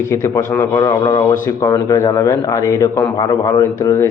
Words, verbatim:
খেতে পছন্দ করো আপনারা অবশ্যই কমেন্ট করে জানাবেন। আর এইরকম ভালো ভালো নিত্য নতুন